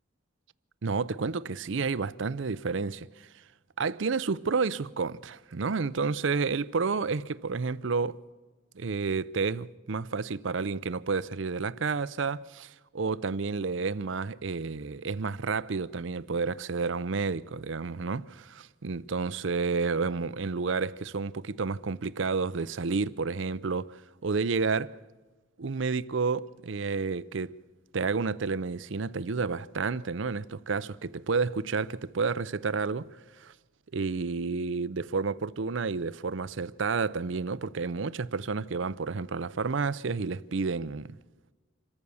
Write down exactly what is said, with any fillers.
No, te cuento que sí hay bastante diferencia. Hay, tiene sus pros y sus contras, ¿no? Entonces, el pro es que, por ejemplo, eh, te es más fácil para alguien que no puede salir de la casa, o también le es más, eh, es más rápido también el poder acceder a un médico, digamos, ¿no? Entonces, en, en lugares que son un poquito más complicados de salir, por ejemplo, o de llegar, un médico eh, que te haga una telemedicina te ayuda bastante, ¿no? En estos casos, que te pueda escuchar, que te pueda recetar algo y de forma oportuna y de forma acertada también, ¿no? Porque hay muchas personas que van, por ejemplo, a las farmacias y les piden